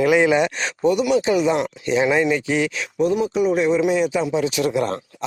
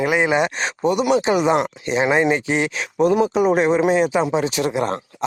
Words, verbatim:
நிலையில் பொதுமக்கள் தான். ஏன்னா இன்றைக்கி பொதுமக்களுடைய உரிமையை தான் பறிச்சிருக்கிறான்.